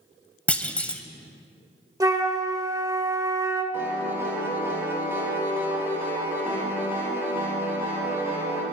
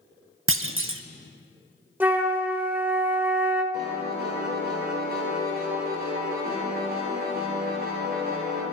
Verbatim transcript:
(no speech)